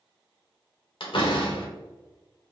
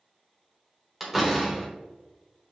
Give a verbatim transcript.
(no speech)